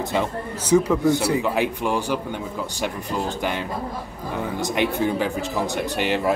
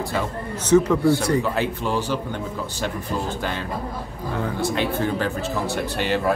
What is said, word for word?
hotel. Super boutique. So we've got eight floors up and then we've got seven floors down. Right. And there's eight food and beverage concepts here, right?